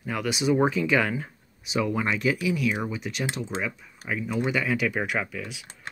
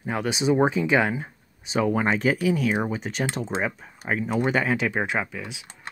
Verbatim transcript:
Now this is a working gun, so when I get in here with the gentle grip, I know where that anti-bear trap is.